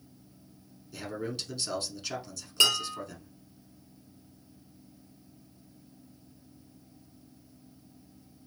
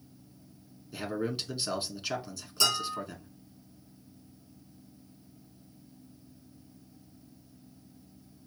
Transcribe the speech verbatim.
They have a room to themselves and the chaplains have classes for them.